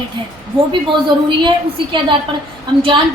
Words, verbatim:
है वो भी बहुत ज़रूरी है। उसी के आधार पर हम जान